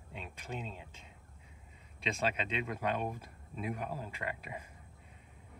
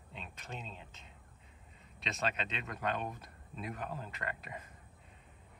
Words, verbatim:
and cleaning it, just like I did with my old New Holland tractor.